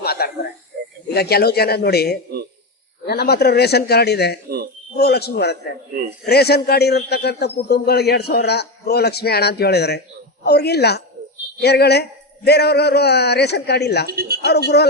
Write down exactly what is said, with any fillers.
ಮಾತಾಡ್ತಾರೆ. ಈಗ ಕೆಲವು ಜನ ನೋಡಿ, ನನ್ನ ಹತ್ರ ರೇಷನ್ ಕಾರ್ಡ್ ಇದೆ, ಗೃಹಲಕ್ಷ್ಮಿ ಬರುತ್ತೆ. ರೇಷನ್ ಕಾರ್ಡ್ ಇರತಕ್ಕಂತ ಕುಟುಂಬಗಳಿಗೆ ಎರಡ್ ಸಾವಿರ ಗೃಹಲಕ್ಷ್ಮಿ ಹಣ ಅಂತ ಹೇಳಿದ್ರೆ ಅವ್ರಿಗಿಲ್ಲ. ಯಾರುಗಳೇ ಬೇರೆಯವ್ರ ರೇಷನ್ ಕಾರ್ಡ್ ಇಲ್ಲ, ಅವ್ರು ಗೃಹ